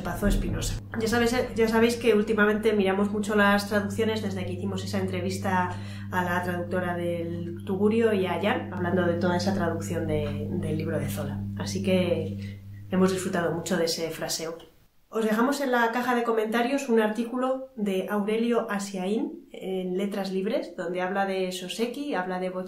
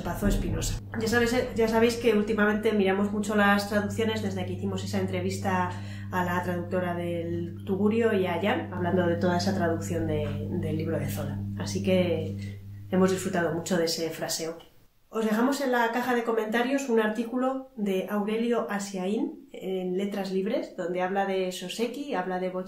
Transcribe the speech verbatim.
Pazo Espinosa. Ya sabéis, ya sabéis que últimamente miramos mucho las traducciones desde que hicimos esa entrevista a la traductora del Tugurio y a Jan, hablando de toda esa traducción de, del libro de Zola. Así que hemos disfrutado mucho de ese fraseo. Os dejamos en la caja de comentarios un artículo de Aurelio Asiaín en Letras Libres, donde habla de Soseki, habla de